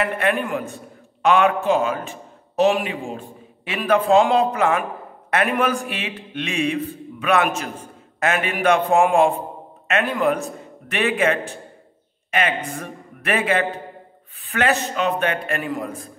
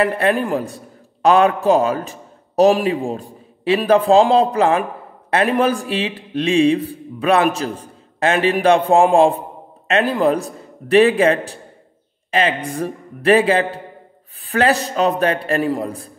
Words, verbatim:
and animals are called omnivores. In the form of plant, animals eat leaves, branches, and in the form of animals, they get eggs, they get flesh of that animals.